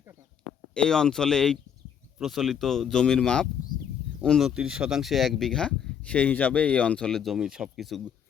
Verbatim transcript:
এই অঞ্চলে এই প্রচলিত জমির মাপ উনত্রিশ শতাংশে এক বিঘা, সেই হিসাবে এই অঞ্চলের জমির সব কিছু